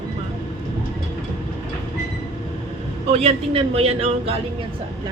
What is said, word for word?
Oh, yan, tingnan mo yan. Oh, galing yan sa